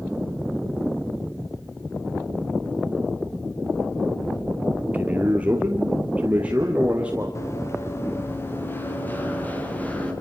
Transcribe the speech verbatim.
Keep your ears open to make sure no one is following.